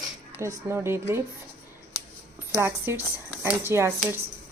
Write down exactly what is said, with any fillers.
plus ನೋಡಿ ಇಲ್ಲಿ flax seeds and chia seeds